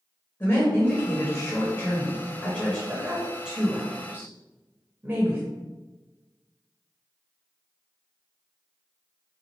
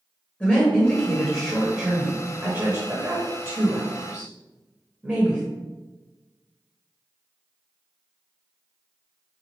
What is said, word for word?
The man indicated a short journey. I judged about two hours. Maybe